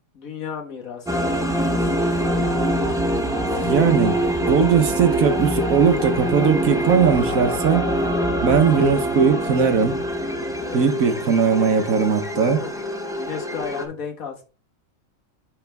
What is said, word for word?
Dünya mirası. Yani Golden State Köprüsü olup da Kapadokya'yı koymamışlarsa ben UNESCO'yu kınarım. Büyük bir kınama yaparım hatta. UNESCO ayağını denk alsın.